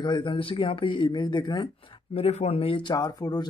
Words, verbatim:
दिखा देता हूँ। जैसे कि यहाँ पे ये इमेज देख रहे हैं, मेरे फ़ोन में ये चार फोटोज